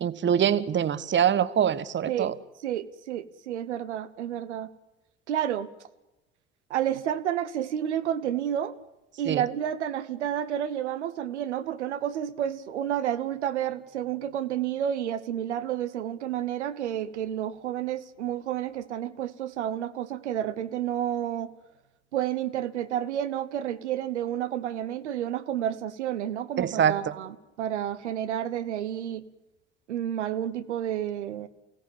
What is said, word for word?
influyen demasiado en los jóvenes, sobre Sí, todo. sí, sí, sí, es verdad, es verdad. Claro, al estar tan accesible el contenido y la Sí, vida tan agitada que ahora llevamos también, ¿no? Porque una cosa es pues una de adulta ver según qué contenido y asimilarlo de según qué manera que, que los jóvenes, muy jóvenes que están expuestos a unas cosas que de repente no pueden interpretar bien o que requieren de un acompañamiento y de unas conversaciones, ¿no? Como para, exacto. para generar desde ahí mm, algún tipo de